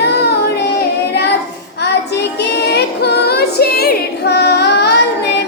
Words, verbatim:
আজকে খুশির ঢল